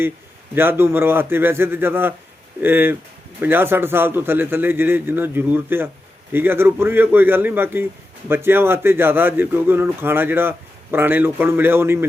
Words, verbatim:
ਜਦ ਉਮਰ ਵਾਸਤੇ ਵੈਸੇ ਤਾਂ ਜ਼ਿਆਦਾ ਪੰਜਾਹ ਸੱਠ ਸਾਲ ਤੋਂ ਥੱਲੇ ਥੱਲੇ ਜਿਹੜੇ ਜਿਹਨਾਂ ਨੂੰ ਜ਼ਰੂਰਤ ਆ, ਠੀਕ ਹੈ। ਅਗਰ ਉੱਪਰ ਵੀ ਕੋਈ ਗੱਲ ਨਹੀਂ, ਬਾਕੀ ਬੱਚਿਆਂ ਵਾਸਤੇ ਜ਼ਿਆਦਾ, ਕਿਉਂਕਿ ਉਹਨਾਂ ਨੂੰ ਖਾਣਾ ਜਿਹੜਾ ਪੁਰਾਣੇ ਲੋਕਾਂ ਨੂੰ ਮਿਲਿਆ ਉਹ ਨਹੀਂ ਮਿਲਿਆ।